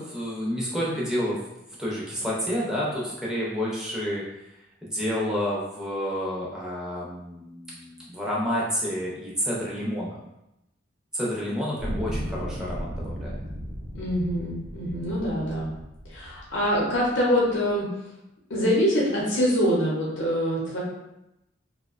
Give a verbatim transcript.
Нисколько дело в той же кислоте, да, тут скорее больше дело в, эм, в аромате и цедра лимона. Цедра лимона прям очень хороший аромат добавляет. Мгм, мгм. Ну да, да. А как-то вот, э, зависит от сезона вот, э, тво